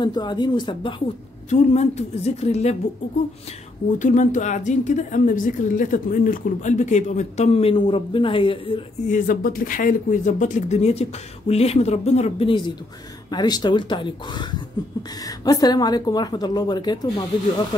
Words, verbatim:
انتوا قاعدين وسبحوا طول ما انتوا ذكر الله في بقكم، وطول ما انتوا قاعدين كده، اما بذكر الله تطمئن القلوب، قلبك هيبقى مطمن، وربنا هيظبط لك حالك ويظبط لك دنيتك، واللي يحمد ربنا ربنا يزيده. معلش طولت عليكم. والسلام عليكم ورحمه الله وبركاته، مع فيديو اخر.